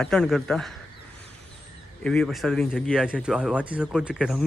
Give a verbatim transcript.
પાટણ કરતાં એવી વરસાદની જગ્યા છે. જો વાંચી શકો છો કે રંગ